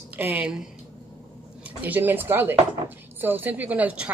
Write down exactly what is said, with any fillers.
And there's your mint scarlet. So since we're gonna try